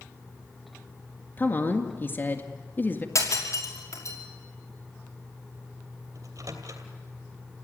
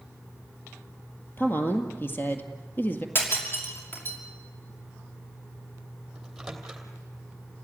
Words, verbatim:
Come on, he said. It is very...